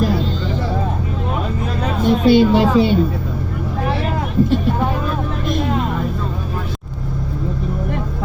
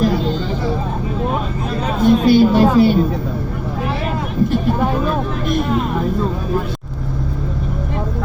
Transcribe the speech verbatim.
My friend, my friend.